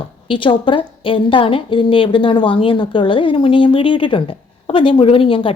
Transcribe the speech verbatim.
ഈ ചോപ്പർ എന്താണ്, ഇതിൻ്റെ എവിടെ നിന്നാണ് വാങ്ങിയെന്നൊക്കെ ഉള്ളത് ഇതിന് മുന്നേ ഞാൻ വീഡിയോ ഇട്ടിട്ടുണ്ട്. അപ്പോൾ ഇതിന് മുഴുവനും ഞാൻ കട്ട്